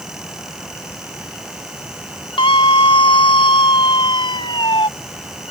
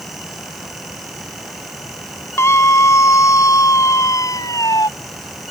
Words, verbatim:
(no speech)